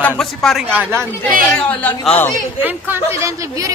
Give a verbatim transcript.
Tapos si paring Alan. Oh. I'm confidently beautiful.